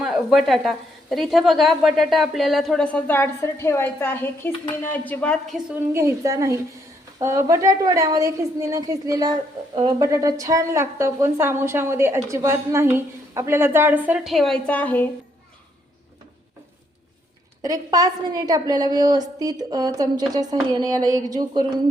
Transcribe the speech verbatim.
बटाटा, तर इथे बघा बटाटा आपल्याला थोडासा जाडसर ठेवायचा आहे, खिसणीनं अजिबात खिसून घ्यायचा नाही। बटाटवड्यामध्ये खिसणीनं खिसलेला बटाटा छान लागतं, पण सामोशामध्ये अजिबात नाही, आपल्याला जाडसर ठेवायचा आहे। तर एक पाच मिनिट आपल्याला व्यवस्थित चमच्याच्या साहाय्याने याला एकजीव करून